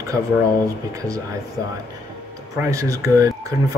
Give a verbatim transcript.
coveralls because I thought the price is good. Couldn't find